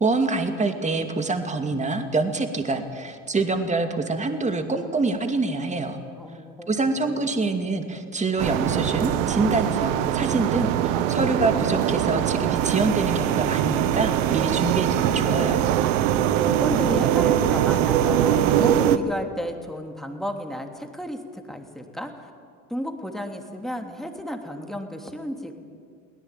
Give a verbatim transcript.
보험 가입할 때 보상 범위나 면책 기간, 질병별 보상 한도를 꼼꼼히 확인해야 해요. 어, 보상 청구 시에는 진로 영수증, 진단서, 사진 등 서류가 부족해서 지급이 지연되는 경우가 많으니까 미리 준비해 두면 좋아요. 혼동이 경우가 많아서 보험을 비교할 때 좋은 방법이나 체크리스트가 있을까? 중복 보장이 있으면 해지나 변경도 쉬운지